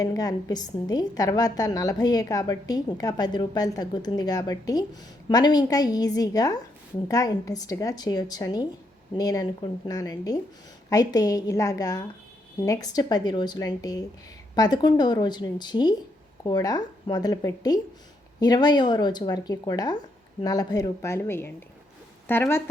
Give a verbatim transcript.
గా అనిపిస్తుంది. తర్వాత నలభైయే కాబట్టి ఇంకా పది రూపాయలు తగ్గుతుంది కాబట్టి మనం ఇంకా ఈజీగా ఇంకా ఇంట్రెస్ట్గా చేయొచ్చని నేను అనుకుంటున్నానండి. అయితే ఇలాగా నెక్స్ట్ పది రోజులంటే పదకొండవ రోజు నుంచి కూడా మొదలుపెట్టి ఇరవయవ రోజు వరకు కూడా నలభై రూపాయలు వేయండి. తర్వాత